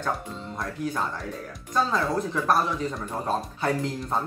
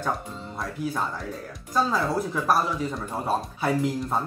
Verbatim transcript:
就唔係披薩底嚟嘅，真係好似佢包裝紙上面所講，係麵粉